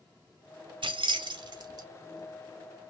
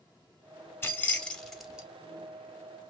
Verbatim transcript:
(no speech)